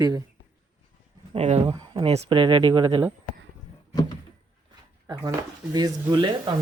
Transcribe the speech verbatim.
দিবে। এই দেখো আমি স্প্রে রেডি করে দিল, এখন বীজ গুলে